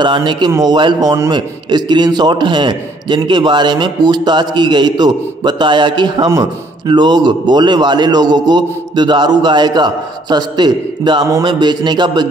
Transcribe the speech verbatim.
कराने के mobile phone में स्क्रीनशॉट हैं जिनके बारे में पूछताछ की गई तो बताया कि हम लोग भोले वाले लोगों को दुधारू गाय का सस्ते दामों में बेचने का